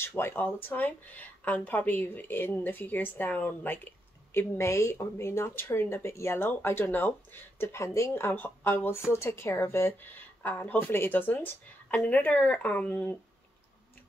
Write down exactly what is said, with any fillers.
white all the time, and probably in a few years down, like it may or may not turn a bit yellow. I don't know, depending. um, I will still take care of it, and hopefully it doesn't. And another um